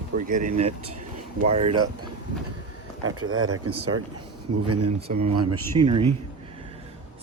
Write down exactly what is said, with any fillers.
we're getting it wired up. After that, I can start moving in some of my machinery.